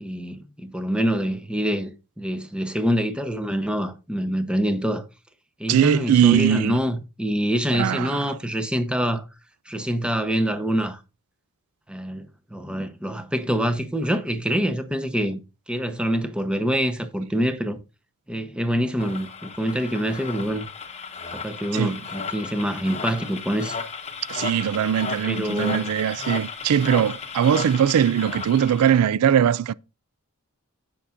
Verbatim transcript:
y, y por lo menos de, y de, de, de segunda guitarra yo me animaba, me, me aprendí en todas. En Che, cambio, mi sobrina y... no, y ella me decía, no, Ah, que recién estaba, recién estaba viendo algunas, eh, los, eh, los aspectos básicos. Yo eh, creía, yo pensé que, que era solamente por vergüenza, por timidez, pero eh, es buenísimo el, el comentario que me hace, porque bueno, capaz que uno sí. tiene que ser más empático con eso. Sí, totalmente, Pero totalmente así. Che, pero a vos entonces lo que te gusta tocar en la guitarra es básicamente